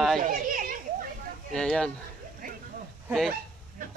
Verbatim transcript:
Bye. Yeah, yan. Okay.